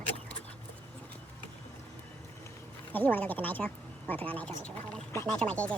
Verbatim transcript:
If you want to go get the nitro, or put on nitro, make sure we're holding. But nitro my gauge is